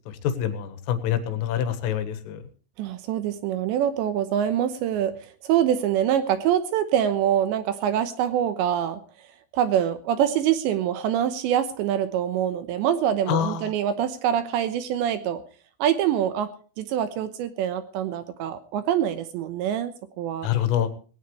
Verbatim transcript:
と一つでもあの参考になったものがあれば幸いです。あ、そうですね、ありがとうございます。そうですね、なんか共通点をなんか探した方が、多分私自身も話しやすくなると思うので、まずはでもほんとあに私から開示しないと、相手も、あ、実は共通点あったんだとか分かんないですもんね、そこあ、なは。るほど。